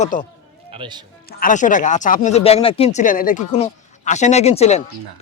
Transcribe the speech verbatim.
কত? আড়াইশো। আড়াইশো টাকা। আচ্ছা, আপনি যে ব্যাগ না কিনছিলেন এটা কি কোনো আসে না কিনছিলেন? না।